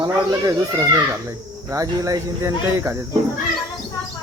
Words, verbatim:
मला वाटलं काय दुसरंच काही खाल्लंय. राजी इलायची त्याने काही खाल्लं.